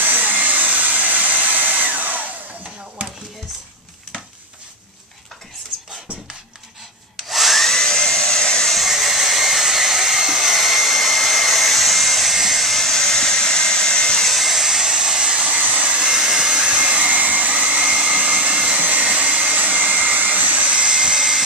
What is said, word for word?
That's not what he is. Look at his butt.